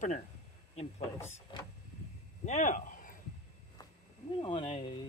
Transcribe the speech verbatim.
dampener in place. Now, I'm going to want to